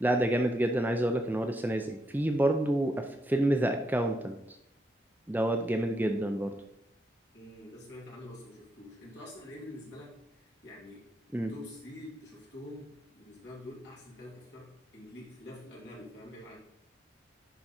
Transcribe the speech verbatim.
لا ده جامد جدا، عايز اقول لك ان هو لسه نازل. في برضو أف- فيلم ذا اكاونتنت دوت جامد جدا برضو. مم، ده سمعت عنه بس ما شفتوش. انت اصلا ايه بالنسبه لك يعني مم. التوب ثلاثة انت شفتهم بالنسبه لك دول احسن ثلاث افلام انجليزي، لا في الاجنبي، فاهم؟ بعيد عن